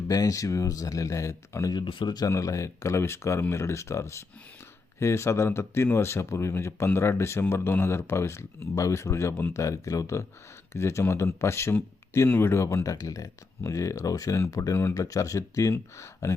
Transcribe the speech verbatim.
ब्याऐंशी व्ह्यूज झालेले आहेत आणि जे दुसरं चॅनल आहे कलाविष्कार मेलडी स्टार्स हे साधारणतः तीन वर्षापूर्वी म्हणजे पंधरा डिसेंबर दोन हजार बावीस बावीस रोजी आपण तयार केलं होतं की ज्याच्यामधून पाचशे तीन व्हिडिओ आपण टाकलेले आहेत. म्हणजे रौशन एंटरटेनमेंटला चारशे तीन आणि